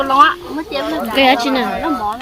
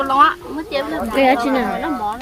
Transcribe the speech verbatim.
Kaya China.